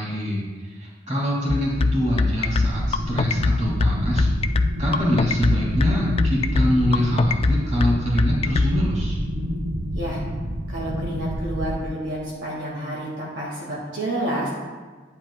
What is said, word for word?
Baik, kalau keringat itu wajar saat stres atau panas, kapan ya sebaiknya kita mulai khawatir kalau keringat terus-menerus? Ya, kalau keringat keluar berlebihan sepanjang hari tanpa sebab jelas,